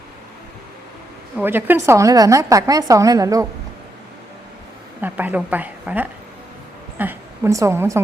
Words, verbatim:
โอ้จะขึ้นสองเลยเหรอนะตักแม่สองเลยเหรอลูกไปลงไปไปนะอ่ะบุญส่งบุญส่ง